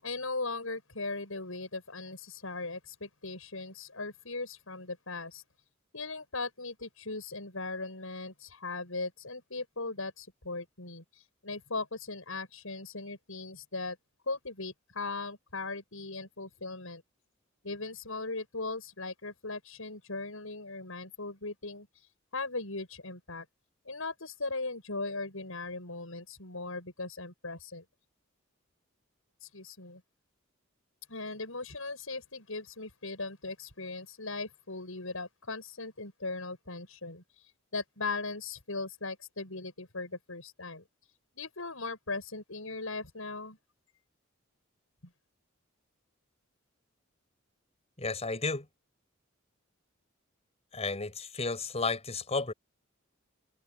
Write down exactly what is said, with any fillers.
I no longer carry the weight of unnecessary expectations or fears from the past. Healing taught me to choose environments, habits, and people that support me. And I focus on actions and routines that cultivate calm, clarity, and fulfillment. Even small rituals like reflection, journaling, or mindful breathing have a huge impact. I notice that I enjoy ordinary moments more because I'm present. Excuse me. And emotional safety gives me freedom to experience life fully without constant internal tension. That balance feels like stability for the first time. Do you feel more present in your life now? Yes, I do. And it feels like discovery.